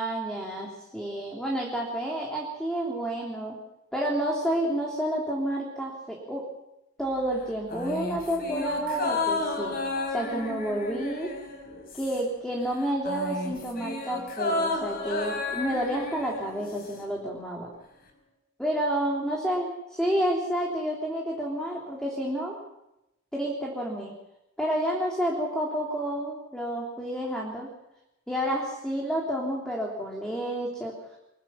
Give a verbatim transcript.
Ah, ya, sí. Bueno, el café aquí es bueno, pero no soy, no suelo tomar café uh, todo el tiempo. Hubo I una feel temporada que sí, o sea, que me volví, que, que no me hallaba I sin tomar feel café, o sea, que me dolía hasta la cabeza si no lo tomaba. Pero no sé, sí, exacto, yo tenía que tomar porque si no, triste por mí. Pero ya no sé, poco a poco lo fui dejando y ahora sí lo tomo, pero con leche.